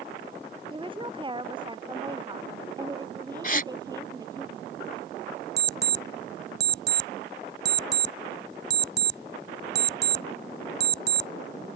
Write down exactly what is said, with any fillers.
The original pair was sent from Mohawk, and it was believed that they came from the Kootenai.